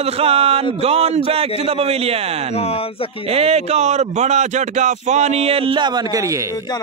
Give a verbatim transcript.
Khan gone back to the pavilion. एक और बड़ा झटका फानी इलेवन के लिए।